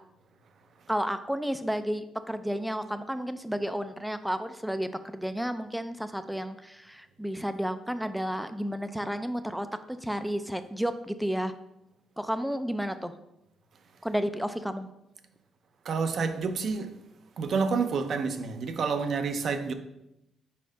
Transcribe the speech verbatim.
kalau aku nih sebagai pekerjanya, kalau kamu kan mungkin sebagai ownernya, kalau aku sebagai pekerjanya mungkin salah satu yang bisa dilakukan adalah gimana caranya muter otak tuh cari side job gitu ya. Kok kamu gimana tuh? Kok dari P O V kamu? Kalau side job sih, kebetulan aku kan full time di sini. Jadi kalau mau nyari side job